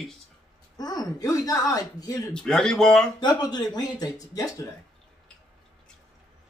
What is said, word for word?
Mm, it was not like it was. Yeah, he was. That's supposed to they went yesterday.